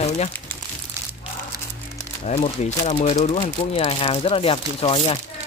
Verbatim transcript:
này nhá. Đấy, một vỉ sẽ là mười đôi đũa Hàn Quốc như này, hàng rất là đẹp xịn sò nha.